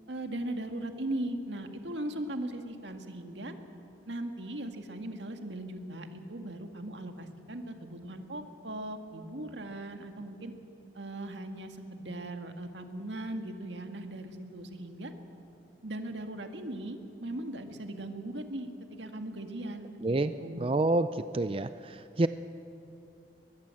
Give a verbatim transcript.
eee, dana darurat ini. Nah, itu langsung kamu sisihkan sehingga nanti yang sisanya misalnya sembilan juta itu baru kamu alokasikan ke kebutuhan pokok, hiburan, atau mungkin, eee, hanya sekedar, eee, tabungan gitu ya. Nah, dari situ sehingga dana darurat ini memang nggak bisa diganggu gugat nih ketika kamu gajian, Oke. gitu. Oh, gitu ya. Ya